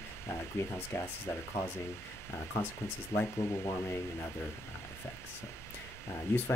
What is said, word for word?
uh, greenhouse gases that are causing uh, consequences like global warming and other uh, effects. So, uh, use